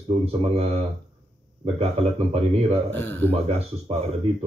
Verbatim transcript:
doon sa mga nagkakalat ng paninira at gumagastos para dito.